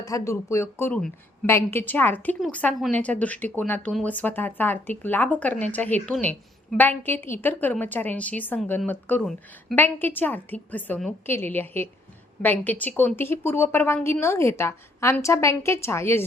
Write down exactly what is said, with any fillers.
तथा दुरुपयोग करून बँकेचे आर्थिक नुकसान होण्याच्या दृष्टिकोनातून व स्वतःचा आर्थिक लाभ करण्याच्या हेतूने बँकेत इतर कर्मचाऱ्यांशी संगनमत करून बँकेची आर्थिक फसवणूक केलेली आहे। बँकेची कोणतीही पूर्वपरवानगी न घेता आमच्या बँकेच्या